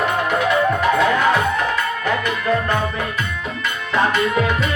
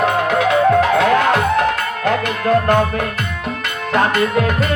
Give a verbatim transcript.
একজন আমি